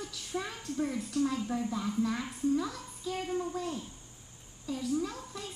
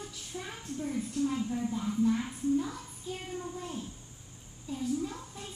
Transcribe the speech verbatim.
Attract birds to my bird bath, Max, not scare them away. There's no place